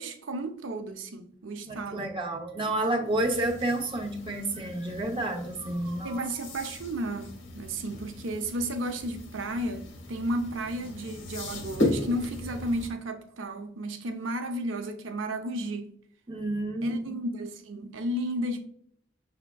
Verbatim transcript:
como um todo, assim, o Ah, que estado. legal. Não, Alagoas eu tenho um sonho de conhecer, de verdade, assim, Você vai se nossa. apaixonar, assim, porque se você gosta de praia, tem uma praia de, de Alagoas que não fica exatamente na capital, mas que é maravilhosa, que é Maragogi. É Hum, linda, assim, é linda,